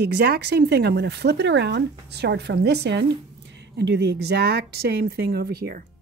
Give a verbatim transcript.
The exact same thing, I'm going to flip it around, start from this end, and do the exact same thing over here.